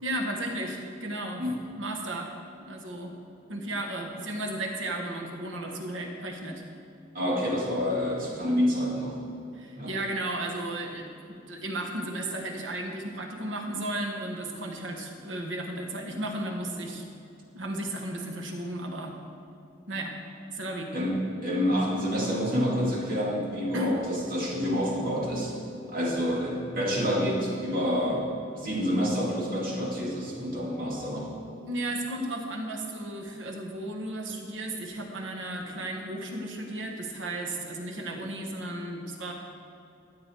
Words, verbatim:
Ja, tatsächlich, genau. Master, also fünf Jahre, beziehungsweise sechs Jahre, wenn man Corona dazu rechnet. Ah, okay, das war äh, zu Pandemiezeiten noch. Ja. Ja, genau, also äh, im achten Semester hätte ich eigentlich ein Praktikum machen sollen und das konnte ich halt äh, während der Zeit nicht machen, dann musste ich, haben sich Sachen ein bisschen verschoben, aber naja, c'est la vie. Im, Im achten Semester muss ich mal kurz erklären, wie überhaupt das, das Studium aufgebaut ist. Also Bachelor geht über sieben Semester plus Bachelor-Thesis und dann Master noch. Ja, es kommt drauf an, was du, also wo du das studierst. Ich habe an einer kleinen Hochschule studiert, das heißt, also nicht an der Uni, sondern es war